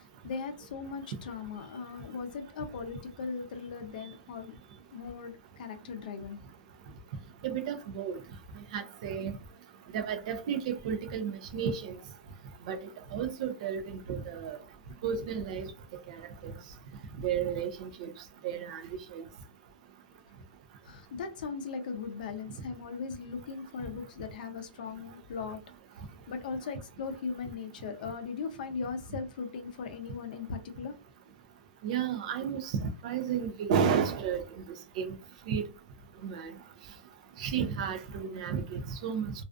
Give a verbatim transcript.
They had so much drama. Uh, was it a political thriller then, or more character driven? A bit of both. I had say there were definitely political machinations, but it also delved into the personal lives of the characters, their relationships, their ambitions. That sounds like a good balance. I'm always looking for books that have a strong plot but also explore human nature. Uh, did you find yourself rooting for anyone in particular? Yeah, I was surprisingly invested in this young freed woman. She had to navigate so much